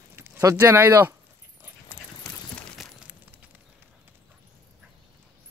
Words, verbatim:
そっちじゃないぞ。